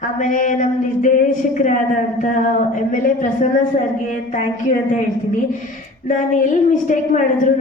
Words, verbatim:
ಆಮೇಲೆ ನಮ್ಮ ನಿರ್ದೇಶಕರಾದಂಥ M L A Prasanna ಸರ್ಗೆ ಥ್ಯಾಂಕ್ ಯು ಅಂತ ಹೇಳ್ತೀನಿ. ನಾನು ಎಲ್ಲಿ ಮಿಸ್ಟೇಕ್ ಮಾಡಿದ್ರು